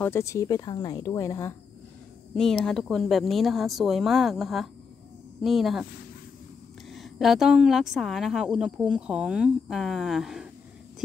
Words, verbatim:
เขาจะชี้ไปทางไหนด้วยนะคะนี่นะคะทุกคนแบบนี้นะคะสวยมากนะคะนี่นะคะเราต้องรักษานะคะอุณหภูมิของอ่า